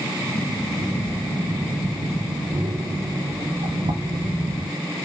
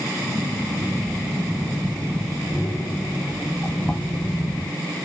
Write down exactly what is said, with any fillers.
(no speech)